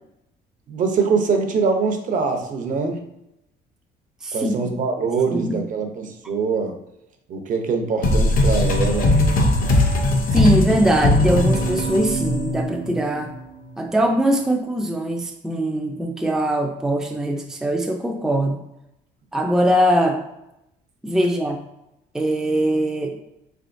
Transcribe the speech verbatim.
você consegue tirar alguns traços, né? Quais são os Sim, valores daquela pessoa, o que é que é importante para ela. sim, verdade. De algumas pessoas, sim, dá para tirar até algumas conclusões com, com o que ela posta na rede social, isso eu concordo. Agora, veja, é,